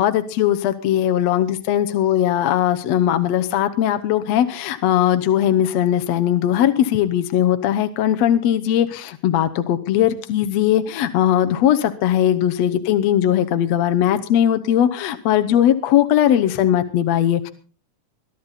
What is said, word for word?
बहुत अच्छी हो सकती है, वो लॉन्ग डिस्टेंस हो या अ, स म मतलब साथ में आप लोग हैं, अ, जो है मिसअंडरस्टैंडिंग दो हर किसी के बीच में होता है, कन्फ्रंट कीजिए, बातों को क्लियर कीजिए। अ, हो सकता है एक-दूसरे की थिंकिंग जो है कभी-कभार मैच नहीं होती हो, पर जो है खोखला रिलेशन मत निभाइए।